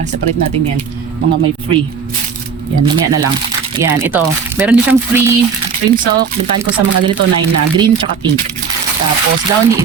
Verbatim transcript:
Separate natin yan. Mga may free. Yan, mamaya na lang. Yan, ito. Meron din siyang free cream silk. Bintahan ko sa mga ganito na, na green tsaka pink. Tapos, down